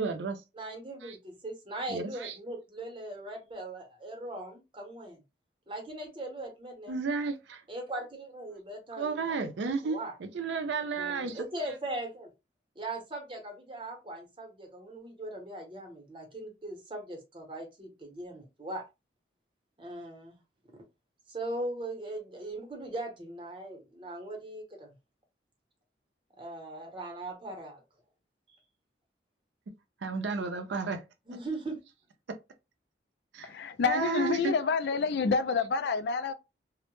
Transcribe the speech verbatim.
address nineteen fifty-six na elu admit lele red bell wrong kamwe lakini ite elu admit ne e kwatiri no better correct eh chile gala ite fair ya subject abija akwa subject when we do am ya jami lakini subjects ko right ke jami wa eh so imkudu jati na na ngodi kada uh rana parak. I'm done with the parak. Now, you never let you done with the parak.